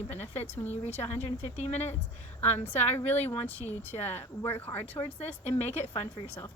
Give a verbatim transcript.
benefits when you reach one hundred fifty minutes. Um, so I really want you to work hard towards this and make it fun for yourself.